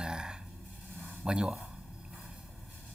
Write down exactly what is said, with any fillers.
banyak